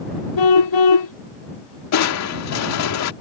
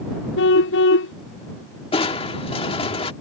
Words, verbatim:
(no speech)